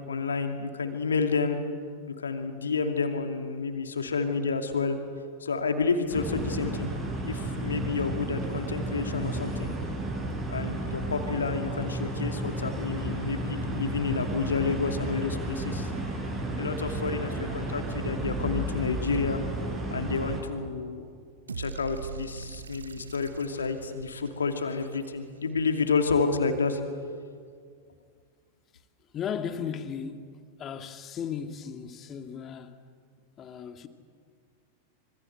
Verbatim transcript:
online. You can email them, you can D M them on maybe social media as well. So I believe it's also the same thing. If maybe you're good at content creation or something, and you're popular, you can showcase what's happening even in Abuja, Lagos, and those places. A lot of foreign countries, they are coming to Nigeria and they want to check out this maybe historical sites, the food culture and everything. Do you believe it also works like that? Yeah, definitely. I've seen it in several uh,